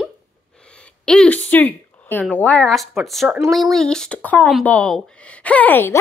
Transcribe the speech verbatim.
E C. And last but certainly least, combo. Hey, that